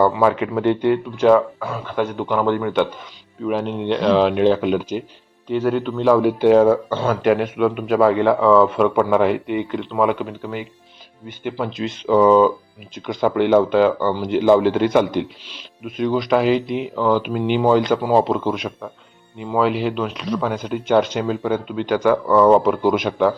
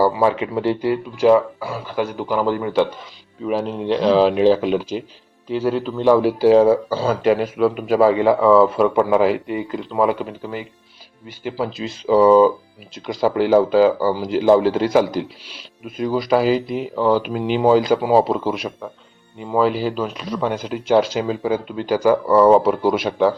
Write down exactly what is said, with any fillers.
मार्केटमध्ये ते तुमच्या खताच्या दुकानामध्ये मिळतात पिवळ्या आणि निळ्या कलरचे, ते जरी तुम्ही लावले तर त्याने सुद्धा तुमच्या बागेला फरक पडणार आहे. ते एकरी तुम्हाला कमीत कमी एक वीस ते पंचवीस चिकट सापळे लावता म्हणजे लावले तरी चालतील. दुसरी गोष्ट आहे ती तुम्ही नीम ऑइलचा पण वापर करू शकता. नीम ऑइल हे दोनशे लिटर पाण्यासाठी चारशे एम एल पर्यंत तुम्ही त्याचा वापर करू शकता.